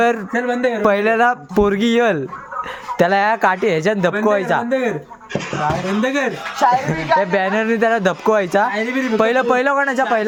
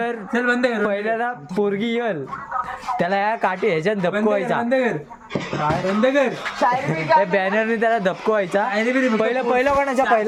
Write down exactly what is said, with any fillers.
तर पहिले ना पोरगी येल त्याला या काठी ह्याच्यात धपकवायचा, बॅनरने त्याला धपकवायचा. पहिलं पहिलं कोणाच्या पहिलं